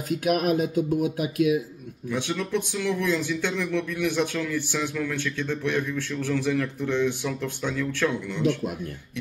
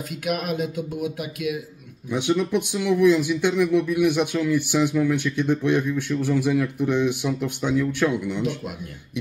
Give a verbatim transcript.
grafika, ale to było takie... Znaczy, no podsumowując, internet mobilny zaczął mieć sens w momencie, kiedy pojawiły się urządzenia, które są to w stanie uciągnąć. Dokładnie.